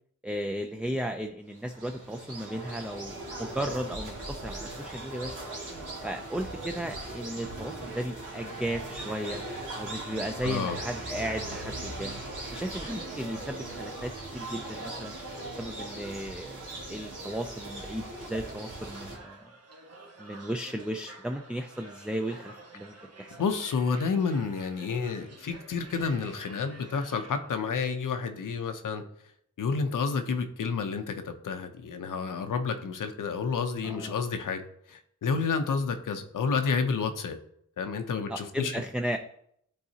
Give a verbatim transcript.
آآ اللي هي إن إن الناس دلوقتي التواصل ما بينها لو مجرّد أو مقتصر على السوشيال ميديا بس، فقُلت كده إن التواصل ده بيبقى جاف شوية أو مش بيبقى زي ما آه. حد قاعد مع حد قدّامه، فشايف إن ده ممكن يسبب خلافات كتير جدًا مثلًا بسبب إن التواصل من بعيد زي التواصل من من وِش لوِش، ده ممكن يحصل إزاي وإيه الخلافات اللي ممكن تحصل؟ بُص، هو دايمًا يعني إيه، في كتير كده من الخناقات بتحصل حتى معايا ييجي واحد إيه مثلًا يقول لي: "أنت قصدك إيه بالكلمة اللي أنت كتبتها دي؟" يعني هاقرّب لك المثال كده، أقول له: "قصدي إيه؟ مش آه، قصدي حاجة." يقول لي: "لأ، أنت قصدك كذا." أقول له: "أدي عيب الواتساب." فاهم، أنت ما آه، بتشوفنيش يبدأ خناق.